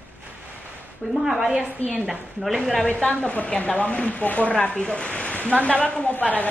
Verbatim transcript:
Fuimos a varias tiendas, no les grabé tanto porque andábamos un poco rápido. No andaba como para